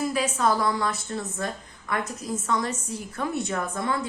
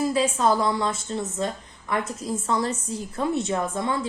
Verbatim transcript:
de sağlamlaştığınızı, artık insanların sizi yıkamayacağı zaman